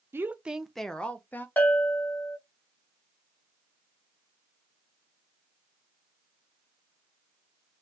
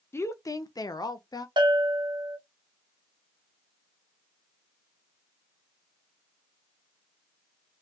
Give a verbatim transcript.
Do you think they are all found?